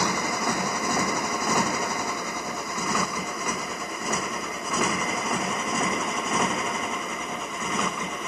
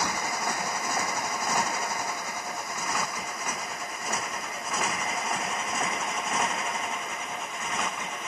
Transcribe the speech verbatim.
(no speech)